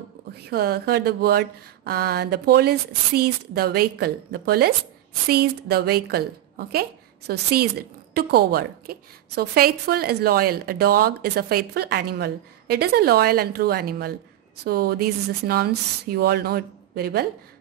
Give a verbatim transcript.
heard the word, uh, the police seized the vehicle. The police seized the vehicle. Okay, so seized, took over. Okay, so faithful is loyal. A dog is a faithful animal. It is a loyal and true animal. So these are the synonyms, you all know it very well.